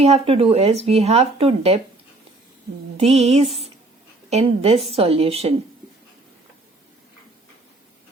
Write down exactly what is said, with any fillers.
we have to do is we have to dip these in this solution.